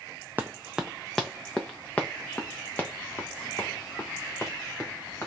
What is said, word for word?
(no speech)